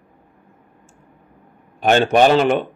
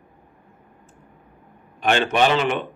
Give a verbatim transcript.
ఆయన పాలనలో